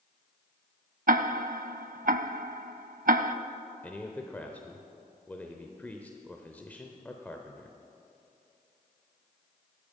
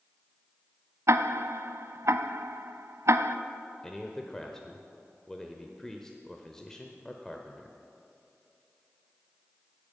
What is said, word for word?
Any of the craftsmen, whether he be priest or physician or carpenter,